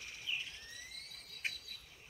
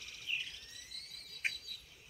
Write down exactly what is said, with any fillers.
(no speech)